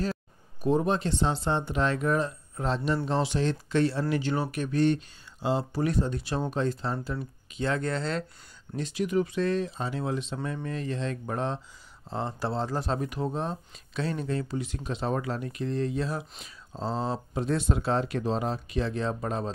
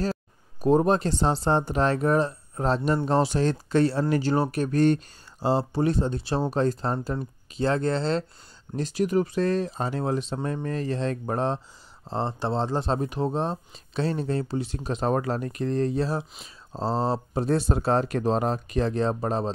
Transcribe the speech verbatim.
कोरबा के साथ साथ रायगढ़, राजनांदगांव सहित कई अन्य जिलों के भी पुलिस अधीक्षकों का स्थानांतरण किया गया है। निश्चित रूप से आने वाले समय में यह एक बड़ा तबादला साबित होगा। कहीं न कहीं पुलिसिंग कसावट लाने के लिए यह प्रदेश सरकार के द्वारा किया गया बड़ा बदलाव